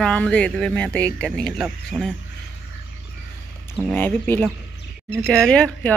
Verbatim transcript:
आराम दे दे मैं तो एक करनी लप सुने मैं भी पी ला क्या रहा